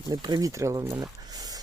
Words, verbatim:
Не привітрило мене.